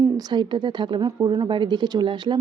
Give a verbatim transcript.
সাইডটাতে থাকলাম না, পুরোনো বাড়ির দিকে চলে আসলাম।